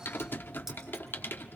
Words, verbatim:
(no speech)